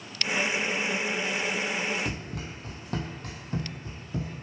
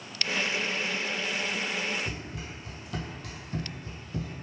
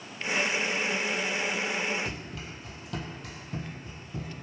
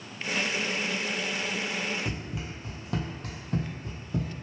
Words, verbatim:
(no speech)